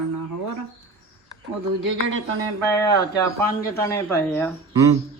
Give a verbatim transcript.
ਨਾ ਹੋਰ ਉਹ ਦੂਜੇ ਜਿਹੜੇ ਤਣੇ ਪਏ ਆ ਚਾ ਪੰਜ ਤਣੇ ਪਏ ਆ ਹੂੰ